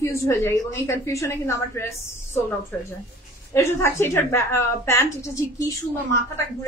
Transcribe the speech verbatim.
Confused হয়ে যায় এবং এই কনফিউশনে কিন্তু আমার ড্রেস সোল্ড আউট হয়ে যায়। এর সাথে থাকছে এটার প্যান্ট, এটা যে কি সুন্দর মাথাটা ঘুরে